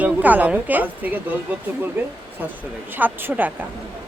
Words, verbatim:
Colour. ওকে, পাঁচ থেকে দশ বছর করবে সাতশো টাকা। সাতশো টাকা।